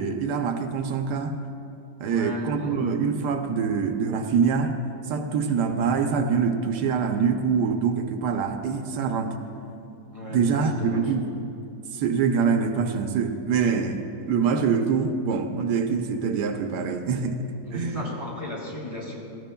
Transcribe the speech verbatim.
Il a marqué contre son camp. Et contre une frappe de, de Rafinha, ça touche là-bas et ça vient le toucher à la nuque ou au dos quelque part là et ça rentre. Ouais. Déjà, je me dis, ce gars-là n'est pas chanceux. Mais le match retour, bon, on dirait qu'il s'était déjà préparé. Mais c'est un après la simulation.